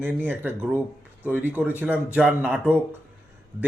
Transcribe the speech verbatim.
নিয়ে একটা গ্রুপ তৈরি করেছিলাম, যার নাটক